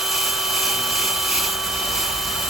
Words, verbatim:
(no speech)